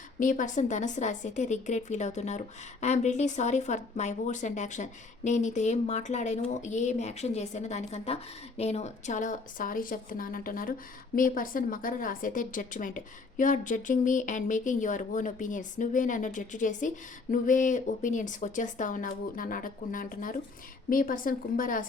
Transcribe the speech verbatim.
మీ person ధనుసు రాశి అయితే రిగ్రెట్ ఫీల్ అవుతున్నారు. I'm really sorry for my words and action. నేను ఇది ఏం మాట్లాడానో ఏం యాక్షన్ చేశానో దానికంతా నేను చాలా సారీ చెప్తున్నాను అంటున్నారు. మీ పర్సన్ మకర రాశి అయితే judgement. You are judging me and making your own opinions. నువ్వే నన్ను జడ్జి చేసి నువ్వే ఒపీనియన్స్కి వచ్చేస్తా ఉన్నావు నన్ను అడగకుండా అంటున్నారు. మీ పర్సన్ కుంభరాశి